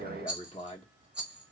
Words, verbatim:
I replied.